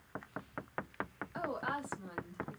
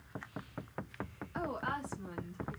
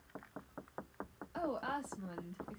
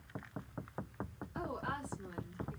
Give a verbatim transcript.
Oh, Asmund.